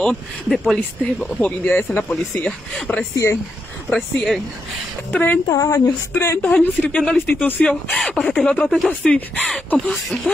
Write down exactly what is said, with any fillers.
de, de movilidades en la policía. Recién, recién, treinta años, treinta años sirviendo a la institución para que lo traten así, como si